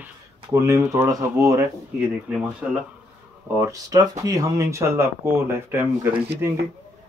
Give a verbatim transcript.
खोलने में थोड़ा सा वो हो रहा है, ये देख ले माशाल्लाह। और स्टफ की हम इंशाल्लाह आपको लाइफ टाइम गारंटी देंगे,